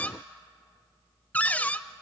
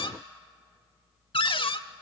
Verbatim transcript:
(no speech)